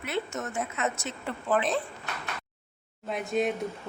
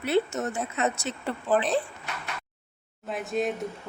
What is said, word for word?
Complete. তো দেখা হচ্ছে একটু পরে, বাজে দুপুর